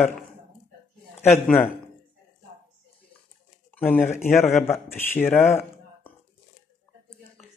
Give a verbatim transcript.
أدنى من يرغب في الشراء